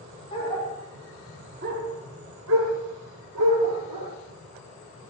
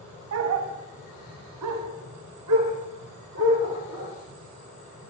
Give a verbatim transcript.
(no speech)